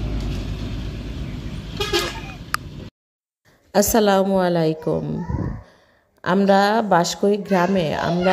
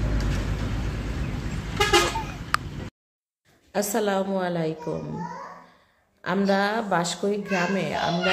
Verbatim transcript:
আসসালামু আলাইকুম। আমরা বাস করি গ্রামে। আমরা